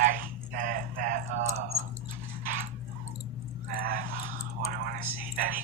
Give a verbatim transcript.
that that uh that what do I want to say that